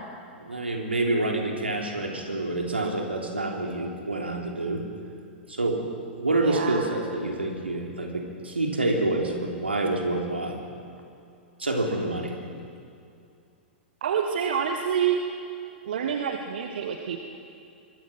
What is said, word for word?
I mean, maybe running the cash register, but it sounds like that's not what you went on to do. So what are the skill sets that you think you, like the key takeaways from why it was worthwhile? Separate from the money. I would say honestly, learning how to communicate with people.